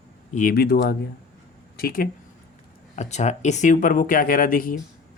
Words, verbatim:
ये भी दो आ गया, ठीक है। अच्छा इससे ऊपर वो क्या कह रहा है देखिए,